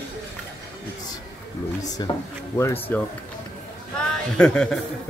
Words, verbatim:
It's Luisa. Where is your... Hi.